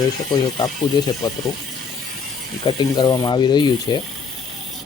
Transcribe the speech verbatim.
જોઈ શકો છો કાપવું જે છે પતરું કટિંગ કરવામાં આવી રહ્યું છે।